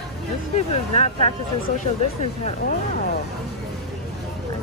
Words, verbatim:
These people is not practicing social distance at all.